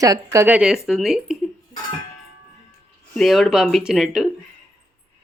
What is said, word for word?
చక్కగా చేస్తుంది దేవుడు పంపించినట్టు.